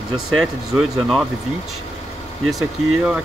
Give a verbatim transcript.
dezessete, dezoito, dezenove, vinte. E esse aqui é